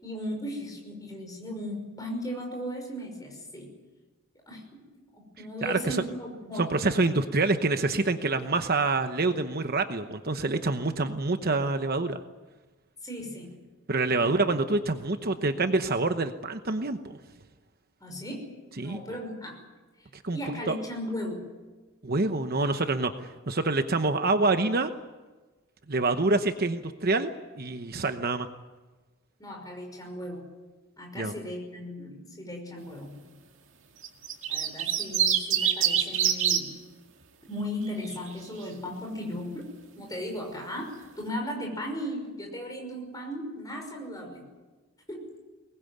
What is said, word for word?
Y, un, uy, y yo decía, ¿un pan lleva todo eso? Y me decía, sí. Ay, no, no debe Claro, es que ser son, como, son como procesos industriales que necesitan que las masas leuden muy rápido, pues, entonces le echan mucha, mucha levadura. sí, sí. Pero la levadura, cuando tú echas mucho, te cambia el sabor del pan también, pues. ¿Así? No, Sí, pero, ah, es que es como y un acá le poquito echan huevo. huevo. No, nosotros no. Nosotros le echamos agua, harina, levadura si es que es industrial y sal nada más. No, acá le echan huevo. Acá Ya. sí le echan, sí le echan huevo. La verdad sí, sí me parece muy, muy interesante eso lo del pan, porque yo, como te digo, acá tú me hablas de pan y yo te brindo un pan nada saludable.